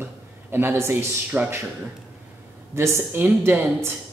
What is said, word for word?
and that is a structure. This indent